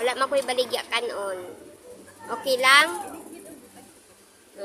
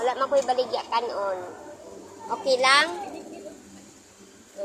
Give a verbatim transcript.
Wala man ko'y baligya kanon. Okay lang?